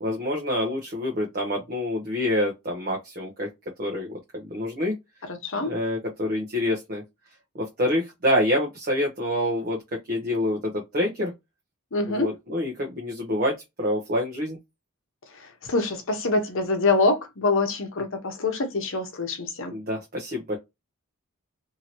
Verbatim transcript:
Возможно, лучше выбрать там одну-две там максимум, ко которые вот как бы нужны, Хорошо. э, которые интересны. Во-вторых, да, я бы посоветовал, вот как я делаю, вот этот трекер. Мгм. Вот. Ну и как бы не забывать про оффлайн жизнь. Слушай, спасибо тебе за диалог. Было очень круто послушать. Еще услышимся. Да, спасибо.